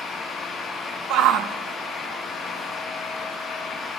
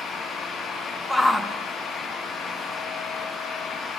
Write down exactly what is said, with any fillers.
Fuck!